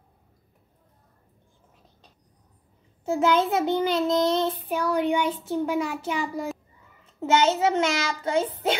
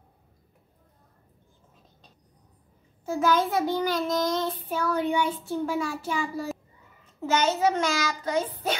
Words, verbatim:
तो गाइस अभी मैंने इससे ओरियो आइसक्रीम बना के आप लोग गाइस अब मैं आपको इससे